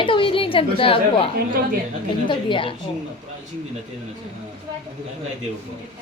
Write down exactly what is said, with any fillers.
तो ये लिंक चंद दा को इंटरव्यू इंटरव्यू